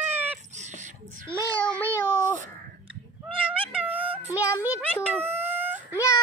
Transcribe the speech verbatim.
Meow meow. Meow me too. Meow.